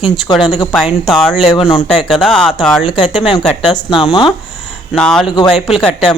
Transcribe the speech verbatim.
ఎక్కించుకోవడానికి పైన తాళ్ళు ఏమైనా ఉంటాయి కదా, ఆ తాళ్ళకైతే మేము కట్టేస్తున్నాము. నాలుగు వైపులు కట్టాము.